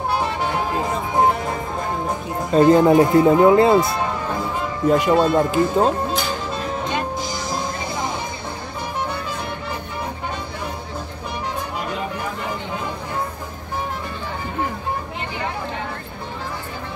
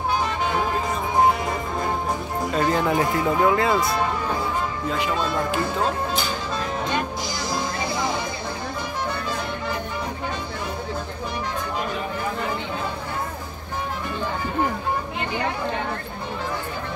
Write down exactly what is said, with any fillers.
Es bien al estilo New Orleans. Y allá va el barquito.